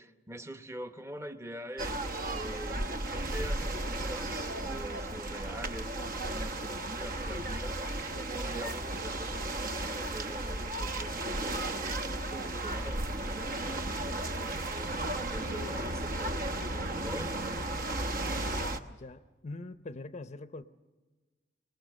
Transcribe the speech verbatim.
me surgió como la idea de, de, de pronto de hacer cosas reales, alternativas, creativas, como podríamos hacer nosotros, como podríamos nosotros Ya, mm, pues mira que me hace recordar.